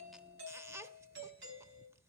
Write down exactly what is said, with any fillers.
(no speech)